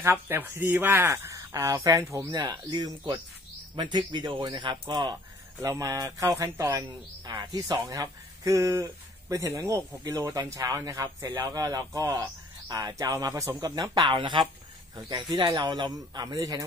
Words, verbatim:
ครับแต่พอดีว่าแฟนผมเนี่ยลืมกดบันทึกวิดีโอนะครับก็เรามาเข้าขั้นตอนอ่าที่สองนะครับคือเป็นเห็ดละโงกหกกิโลตอนเช้านะครับเสร็จแล้วก็เราก็อ่าจะเอามาผสมกับน้ำเปล่านะครับหลังจากที่ได้เราเราอ่าไม่ได้ใช้น้ำ